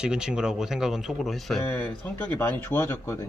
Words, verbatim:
식은 친구라고 생각은 속으로 했어요. 네, 성격이 많이 좋아졌거든요.